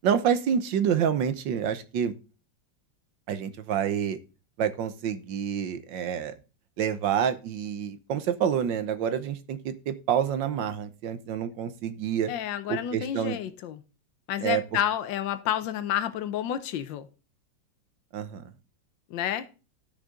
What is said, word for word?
Não, faz sentido realmente, acho que a gente vai vai conseguir, eh, levar e como você falou, né, agora a gente tem que ter pausa na marra, se antes eu não conseguia É, agora por não tem questão jeito. Mas é é, por pau é uma pausa na marra por um bom motivo, Aham. né.